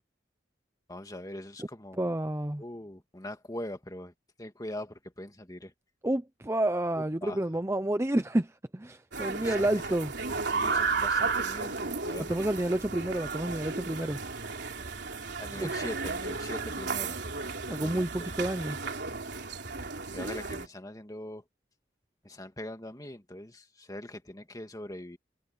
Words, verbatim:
Vamos a ver, eso es como Upa. uh, una cueva, pero ten cuidado porque pueden salir. Upa. Yo creo que Upa. nos vamos a morir. Dios mío, el alto. Sí, eso es bastante miedo. A ver, Matemos al nivel ocho primero, matemos al nivel ocho primero. al nivel siete, al nivel siete primero. Hago muy poquito daño. Ya de la que me están haciendo, me están pegando a mí, entonces usted es el que tiene que sobrevivir.